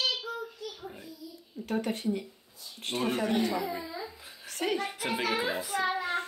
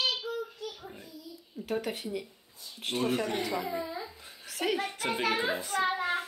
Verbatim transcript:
Toi, t'as fini. Je suis trop fière de toi. Si. Ça ne fait que commencer.